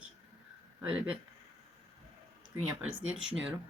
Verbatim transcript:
Öyle bir gün yaparız diye düşünüyorum.